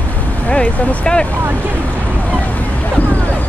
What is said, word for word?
Alright, estamos got it.